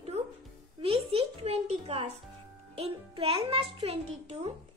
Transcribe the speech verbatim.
to V C twenty cast. In twelve March twenty-two,